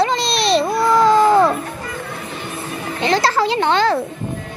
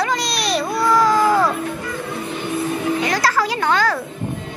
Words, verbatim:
luôn đi. Để luôn tao hâu nhất nó.